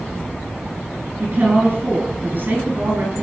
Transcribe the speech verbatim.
You cannot afford, for the sake of our reputation,